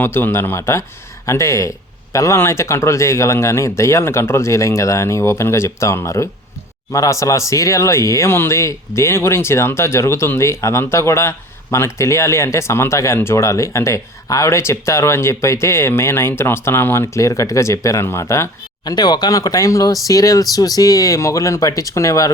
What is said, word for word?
అవుతూ ఉందన్నమాట. అంటే పిల్లల్ని అయితే కంట్రోల్ చేయగలం కానీ దయ్యాలను కంట్రోల్ చేయలేం కదా అని ఓపెన్గా చెప్తా ఉన్నారు. మరి అసలు ఆ సీరియల్లో ఏముంది, దేని గురించి ఇదంతా జరుగుతుంది, అదంతా కూడా మనకు తెలియాలి అంటే సమంత గారిని చూడాలి. అంటే ఆవిడే చెప్తారు అని చెప్పి అయితే మే నైన్త్న వస్తున్నాము అని క్లియర్ కట్గా చెప్పారనమాట. అంటే ఒకానొక టైంలో సీరియల్స్ చూసి మొగుళ్ళని పట్టించుకునేవారు